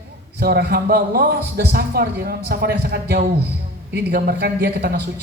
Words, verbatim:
seorang hamba Allah sudah safar, jalan safar yang sangat jauh. Ini digambarkan dia ke tanah suci.